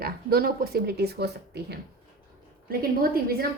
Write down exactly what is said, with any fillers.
सकता है, दोनों पॉसिबिलिटीज़ हो सकती हैं। लेकिन बहुत ही विजडम